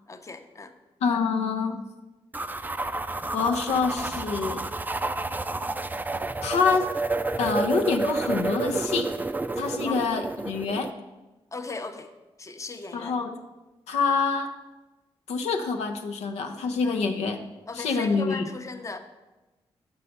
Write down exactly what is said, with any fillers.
OK， 嗯嗯，我说是她，呃，有点不很多的戏，她是一个演员，，OK OK，是是演员然后她不是科班出身的，她是一个演员，，OK，是一个是科班出女，身的，